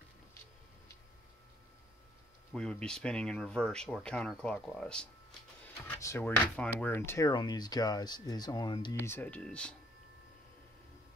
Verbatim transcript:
we would be spinning in reverse or counterclockwise. So where you find wear and tear on these guys is on these edges.